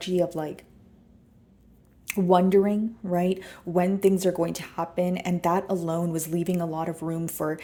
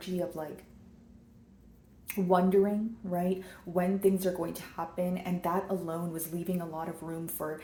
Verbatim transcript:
of like wondering, right, when things are going to happen. And that alone was leaving a lot of room for